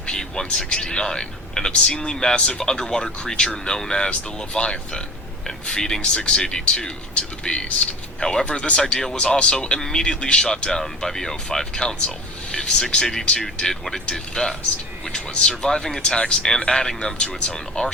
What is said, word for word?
P one sixty-nine, an obscenely massive underwater creature known as the Leviathan, and feeding six eighty-two to the beast. However, this idea was also immediately shot down by the O five Council. If six eighty-two did what it did best, which was surviving attacks and adding them to its own arsenal,